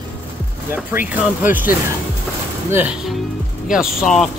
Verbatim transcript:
Got pre-composted this. Look how soft